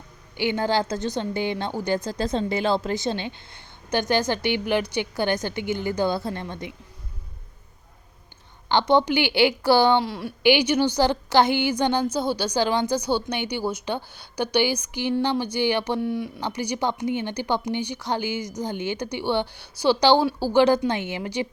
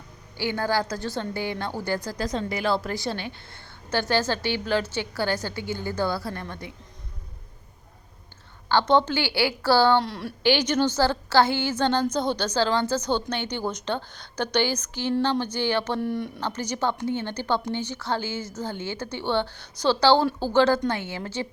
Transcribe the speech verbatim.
येणारा आता जो संडे आहे ना उद्याचा, त्या संडेला ऑपरेशन आहे, तर त्यासाठी ब्लड चेक करायसाठी गेलेली दवाखान्यामध्ये. आपोआपली एक एजनुसार काही जणांचं होतं, सर्वांचंच होत नाही ती गोष्ट. तर ते स्किन ना म्हणजे आपण आपली जी पापणी आहे ना ती पापणी अशी खाली झाली आहे, तर ती स्वतःहून उघडत नाही आहे. म्हणजे